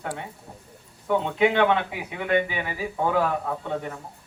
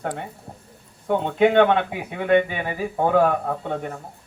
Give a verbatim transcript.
So ముఖ్యంగా మనకి civil rights day అనేది పౌర హక్కుల దినము.